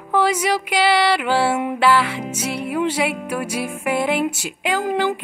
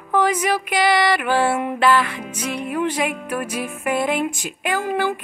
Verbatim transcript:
Hoje eu quero andar de um jeito diferente. Eu não